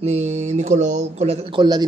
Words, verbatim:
Ni, ni con, lo, con, la, con la